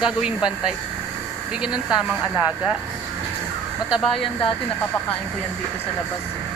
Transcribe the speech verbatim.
Gagawing bantay. Bigyan ng tamang alaga. Mataba yan dati, napapakain ko yan dito sa labas.